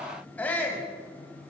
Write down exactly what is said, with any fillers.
Hey!